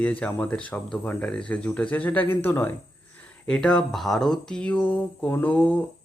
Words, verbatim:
দিয়ে যে আমাদের শব্দভাণ্ডারে এসে জুটেছে সেটা কিন্তু নয়। এটা ভারতীয় কোনো